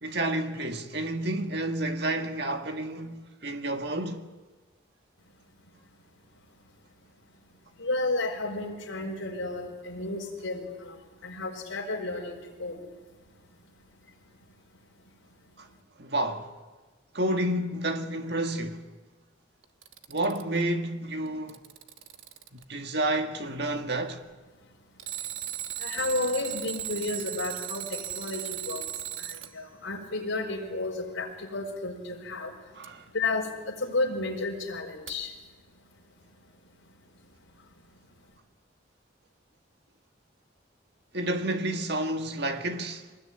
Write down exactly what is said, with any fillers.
Italian place. Anything else exciting happening in your world? Well, I have been trying to learn a new skill. Uh, I have started learning to code. Wow, coding, that's impressive. What made you decide to learn that? I have always been curious about how technology works, and uh, I figured it was a practical skill to have. Plus, it's a good mental challenge. It definitely sounds like it.